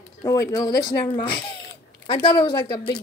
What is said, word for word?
Oh wait, no, this never mind. I thought it was like a big